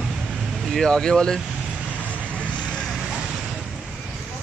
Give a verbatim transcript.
ये आगे वाले